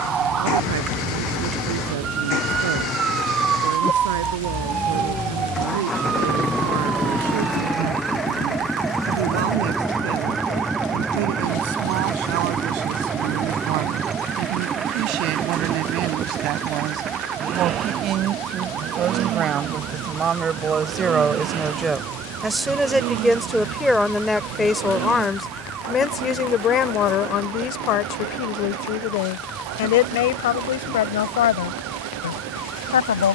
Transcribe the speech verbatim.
Inside the wall. That was, well, kicking through frozen ground with the thermometer below zero is no joke. As soon as it begins to appear on the neck, face, or arms, commence using the bran water on these parts repeatedly through the day, and it may probably spread no farther. It's preferable